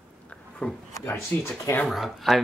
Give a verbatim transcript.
From, I see it's a camera. I'm